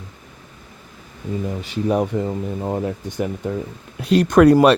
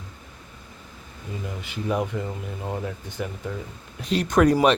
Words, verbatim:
you know, she loved him and all that, this, that, and the third. He pretty much